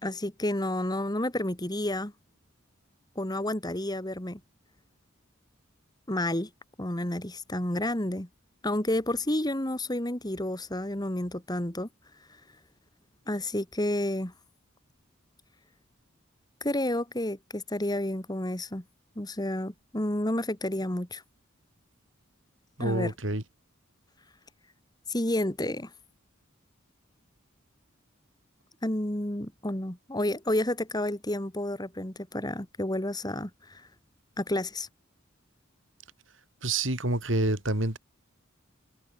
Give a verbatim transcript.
Así que no, no, no me permitiría o no aguantaría verme mal con una nariz tan grande. Aunque de por sí yo no soy mentirosa, yo no miento tanto. Así que creo que, que estaría bien con eso. O sea, mm, no me afectaría mucho. A ver, Ok. siguiente. An- o no. O ya, o ya se te acaba el tiempo de repente para que vuelvas a, a clases. Pues sí, como que también